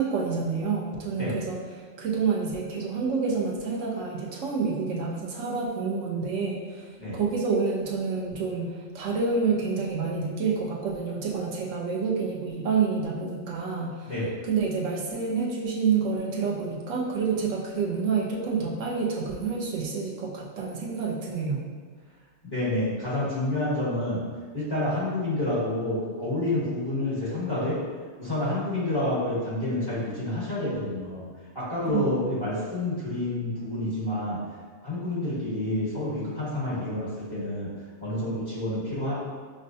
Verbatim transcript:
건이잖아요. 저는 네. 그래서 그동안 이제 계속 한국에서만 살다가 이제 처음 미국에 나가서 살아보는 건데 네. 거기서 오는 저는 좀 다름을 굉장히 많이 느낄 것 같거든요. 어쨌거나 제가 외국인이고 이방인이다 보니까. 네. 근데 이제 말씀해 주신 거를 들어보니까 그래도 제가 그 문화에 조금 더 빨리 적응할 수 있을 것 같다는 생각이 드네요. 네네. 가장 중요한 점은 일단 한국인들하고 어울리는 부분을 이제 삼가되 우선 한국인들하고의 관계는 잘 유지는 하셔야 되거든요. 아까도 음. 말씀드린 부분이지만 한국인들끼리 서로 위급한 상황이 일어났을 때는 어느 정도 지원은 필요하,